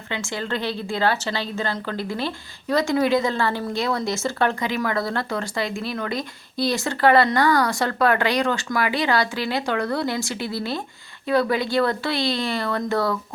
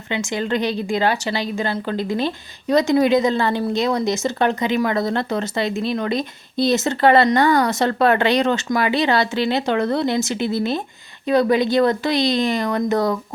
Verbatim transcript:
Friends, ಎಲ್ಲರೂ ಹೇಗಿದ್ದೀರಾ? ಚೆನ್ನಾಗಿದ್ದೀರಾ ಅಂದ್ಕೊಂಡಿದ್ದೀನಿ. ಇವತ್ತಿನ ವಿಡಿಯೋದಲ್ಲಿ ನಾನು ನಿಮಗೆ ಒಂದು ಹೆಸರು ಕಾಳು ಕರಿ ಮಾಡೋದನ್ನು ತೋರಿಸ್ತಾ ಇದ್ದೀನಿ. ನೋಡಿ, ಈ ಹೆಸರು ಕಾಳನ್ನು ಸ್ವಲ್ಪ ಡ್ರೈ ರೋಸ್ಟ್ ಮಾಡಿ ರಾತ್ರಿನೇ ತೊಳೆದು ನೆನೆಸಿಟ್ಟಿದ್ದೀನಿ. ಇವಾಗ ಬೆಳಿಗ್ಗೆ ಹೊತ್ತು ಈ ಒಂದು